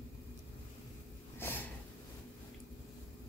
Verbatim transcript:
(no speech)